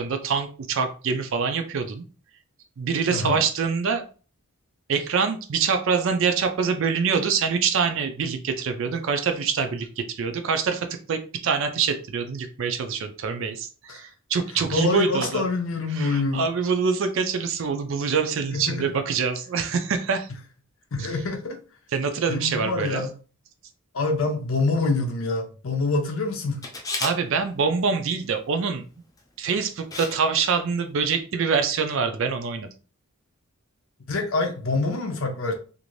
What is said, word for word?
da tank, uçak, gemi falan yapıyordun. Biriyle Aha. savaştığında ekran bir çaprazdan diğer çapraza bölünüyordu. Sen üç tane birlik getirebiliyordun. Karşı taraf üç tane birlik getiriyordu. Karşı tarafa tıklayıp bir tane ateş ettiriyordun. Yıkmaya çalışıyordun. Turn based. Çok çok iyi oydu. Asla bilmiyorum bu oyunu. Abi bunu nasıl kaçırırsın? Onu bulacağım senin için de bakacağız. Senin hatırladığın bir şey var böyle. Ya. Abi ben bombom oynuyordum ya. Bombom hatırlıyor musun? Abi ben bombom değil de onun Facebook'ta tavşanlı böcekli bir versiyonu vardı. Ben onu oynadım. Direkt ay bombomun mu farklı var?